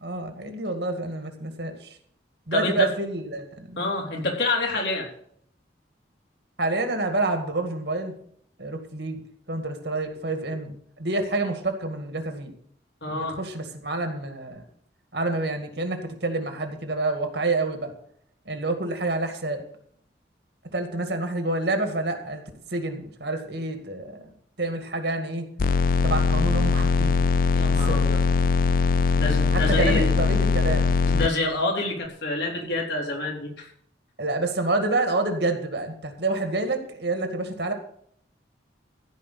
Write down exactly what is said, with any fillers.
اه الحاجات دي والله فعلا ما تتنساش. طب دلوقتي انت، بقى في ال- اه انت بتلعب ايه حاليا؟ حاليا انا بلعب ببجي موبايل، روكت ليج، كونتر سترايك، فايف ام. ديت حاجه مشتقه من جاتا في. اه. بتخش بس في عالم، آه، عالم يعني كانك بتتكلم مع حد كده بقى، واقعيه قوي بقى. يعني اللي هو كل حاجه على حساب. قتلت مثلا واحد جوه اللعبه فلا انت تتسجن، مش عارف ايه ت- تعمل حاجه يعني ايه. طبعا قانون هم حاطينه يا في نهار السيرفر. ابيض. ده ده حتى زي كلام، طريقه الكلام. ده زي القواضي اللي كانت في لعبة جاتا زمان دي. لا بس المره دي بقى القواضي بجد بقى، انت هتلاقي واحد جاي لك يقول لك يا باشا تعالى